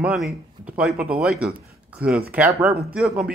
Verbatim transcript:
money to play for the Lakers, because Cap Irvin still gonna be